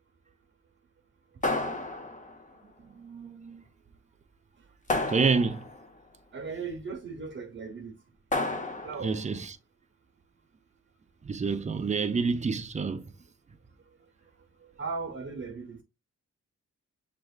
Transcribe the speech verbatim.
Can you hear me? I can hear you. Just say just like liability. Now, Yes, yes. It's like some liabilities. So how are they liability?